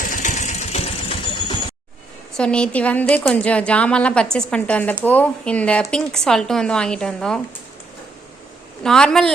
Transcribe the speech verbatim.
So நேற்று வந்து கொஞ்சம் ஜாமான்லாம் பர்ச்சேஸ் பண்ணிட்டு வந்தப்போ இந்த பிங்க் சால்ட்டும் வந்து வாங்கிட்டு வந்தோம். நார்மல்